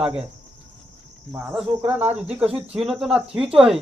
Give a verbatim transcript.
લાગે મારા છોકરા ના સુધી કશું થયું નતું ના થયું ચો હે